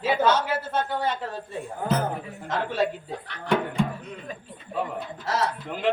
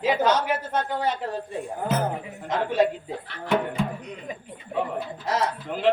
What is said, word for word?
రామగైతే చక్కగా అక్కడ వచ్చినాయి అనుకులకి ఇద్దే